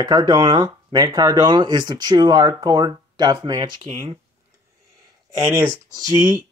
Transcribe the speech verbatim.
Cardona. Matt Cardona is the true hardcore deathmatch king. And his G